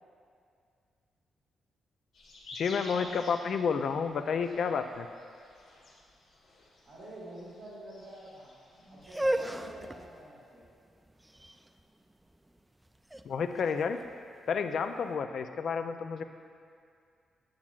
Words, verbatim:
जी मैं मोहित का पापा ही बोल रहा हूँ, बताइए क्या बात है। अरे मोहित का रिजल्ट आया था, अब बताओ कैसे पास करना है। मोहित का रिजल्ट? सर एग्जाम कब हुआ था, इसके बारे में तो मुझे